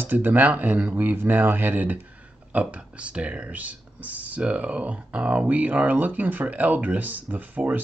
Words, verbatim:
Did them out, and we've now headed upstairs. So uh, we are looking for Eldris, the forest